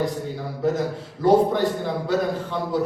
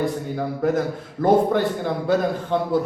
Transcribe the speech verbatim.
en dan bid en lofprys en dan bid en gaan oor